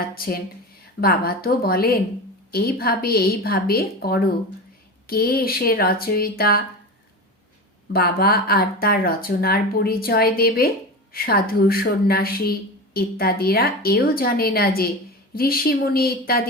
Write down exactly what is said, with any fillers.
যাচ্ছেন। বাবা তো বলেন এইভাবে এইভাবে করো। কে এসে রচয়িতা বাবা আর তার রচনার পরিচয় দেবে? সাধু, সন্ন্যাসী ইত্যাদিরা এও জানে না যে ঋষিমুনি ইত্যাদি